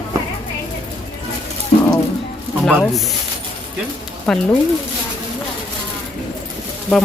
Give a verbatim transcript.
blouse, పళ్ళు,